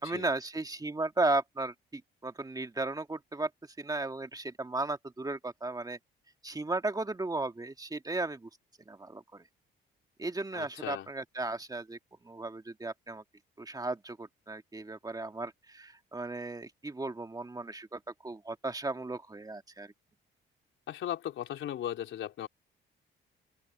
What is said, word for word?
আমি জি। না সেই সীমাটা আপনার ঠিক মতন নির্ধারণও করতে পারতেছি না এবং এটা সেটা মানা তো দূরের কথা। মানে সীমাটা কতটুকু হবে সেটাই আমি বুঝতেছি না ভালো করে। এজন্যই আসলে আচ্ছা। আপনার কাছে আসা যে কোনভাবে যদি আপনি আমাকে একটু সাহায্য করতেন আরকি এই ব্যাপারে আমার মানে কি বলবো মন মানসিকতা খুব হতাশামূলক হয়ে আছে আরকি। আসলে আপনার কথা শুনে বোঝা যাচ্ছে যে আপনি